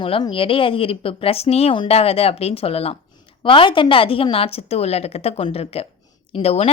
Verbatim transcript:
மூலம் எடை அதிகரிப்பு பிரச்சனையே உண்டாகாது அப்படின்னு சொல்லலாம். வாழைத்தண்டு அதிகம் நார்ச்சத்து உள்ளடக்கத்தை கொண்டிருக்கு. இந்த உணவு